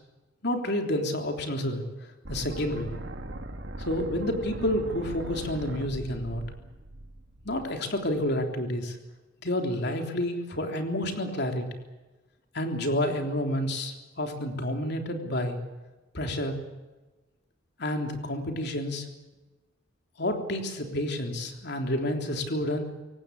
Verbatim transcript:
not treat them as optional as the secondary. So when the people who focused on the music and not not extracurricular activities, they are lively for emotional clarity and joy environments often dominated by pressure and the competitions or teach the patience and reminds the student